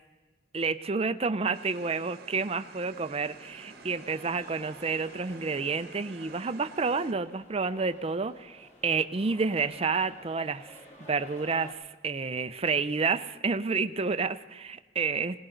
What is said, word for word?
Lechuga, tomate y huevo, ¿qué más puedo comer? Y empezás a conocer otros ingredientes y vas, vas probando, vas probando de todo. Eh, y desde ya todas las verduras eh, freídas en frituras. eh,